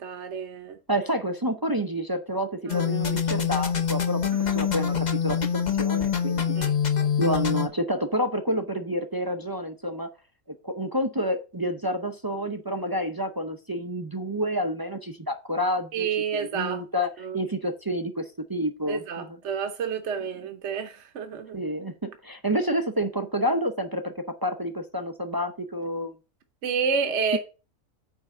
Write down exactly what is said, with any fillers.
stare. Eh, sai, come sono un po' rigidi, certe volte si vogliono dissertare, però poi non hanno capito la situazione, quindi lo hanno accettato. Però per quello, per dirti, hai ragione, insomma, un conto è viaggiare da soli, però magari già quando si è in due almeno ci si dà coraggio, ci Sì, si aiuta esatto. in situazioni di questo tipo. Esatto, assolutamente. Sì. E invece adesso sei in Portogallo, sempre perché fa parte di questo anno sabbatico? Sì, e